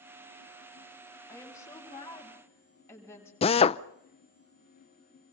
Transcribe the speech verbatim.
I am so glad. And then